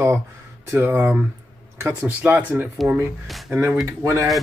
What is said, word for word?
to um, cut some slots in it for me, and then we went ahead